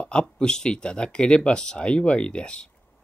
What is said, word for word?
アップしていただければ幸いです。